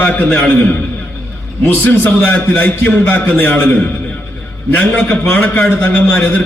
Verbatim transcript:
ഉണ്ടാക്കുന്ന ആളുകൾ, മുസ്ലിം സമുദായത്തിൽ ഐക്യമുണ്ടാക്കുന്ന ആളുകൾ, ഞങ്ങളൊക്കെ പാണക്കാട് തങ്ങന്മാരെ എതിർ